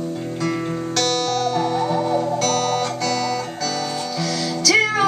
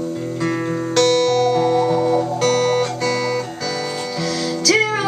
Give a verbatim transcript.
(no speech)